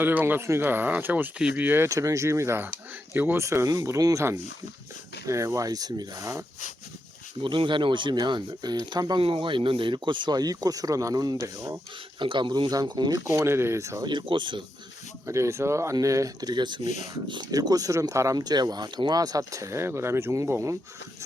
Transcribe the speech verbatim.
네, 반갑습니다. 최고수티비의 최병식입니다. 이곳은 무등산에 와 있습니다. 무등산에 오시면 탐방로가 있는데 일 코스와 이 코스로 나누는데요. 잠깐 무등산 국립공원에 대해서 일 코스에 대해서 안내해 드리겠습니다. 일 코스는 바람째와 동화사태, 그 다음에 중봉,